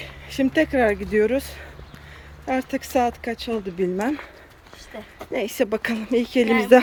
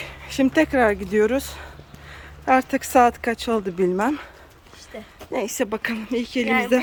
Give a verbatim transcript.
Şimdi tekrar gidiyoruz. Artık saat kaç oldu bilmem. İşte. Neyse bakalım. İlk elimizde. Yani